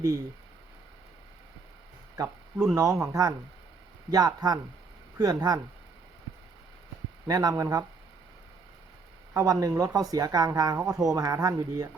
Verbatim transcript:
ดีกับรุ่นน้องของท่านญาติท่านเพื่อนท่านแนะนำกันครับถ้าวันหนึ่งรถเขาเสียกลางทางเขาก็โทรมาหาท่านอยู่ดีอะ